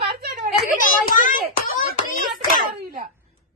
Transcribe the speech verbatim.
അറിയില്ല.